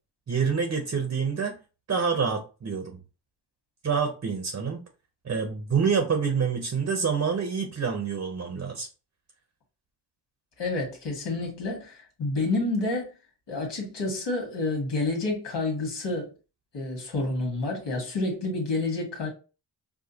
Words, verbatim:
yerine getirdiğimde daha rahatlıyorum. Rahat bir insanım. E, bunu yapabilmem için de zamanı iyi planlıyor olmam lazım. Evet, kesinlikle. Benim de açıkçası e, gelecek kaygısı e, sorunum var. Ya sürekli bir gelecek kaygısı